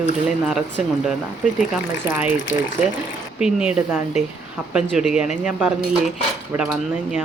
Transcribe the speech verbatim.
ഉരുളി നിറച്ചും കൊണ്ടുവന്നു. അപ്പോഴത്തേക്ക് അമ്മ ചായ ഇട്ട് വെച്ച് പിന്നീട് താണ്ടേ അപ്പം ചുടുകയാണ്. ഞാൻ പറഞ്ഞില്ലേ ഇവിടെ വന്ന് ഞാൻ